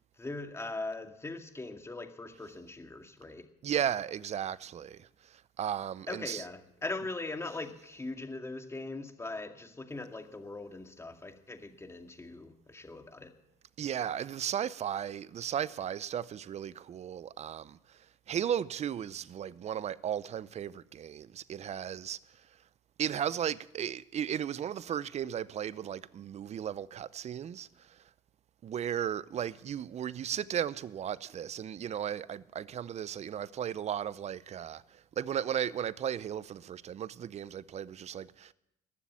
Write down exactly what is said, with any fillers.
Zeus, uh, Zeus games, they're like first-person shooters, right? Yeah, exactly. Um, okay, and... yeah. I don't really, I'm not like huge into those games, but just looking at like the world and stuff, I think I could get into a show about it. Yeah, the sci-fi, the sci-fi stuff is really cool. Um, Halo two is like one of my all-time favorite games. It has, it has like, it, it, it was one of the first games I played with like movie-level cutscenes, where like you, where you sit down to watch this, and you know, I, I, I come to this, you know, I've played a lot of like, uh, like when I when I when I played Halo for the first time, most of the games I played was just like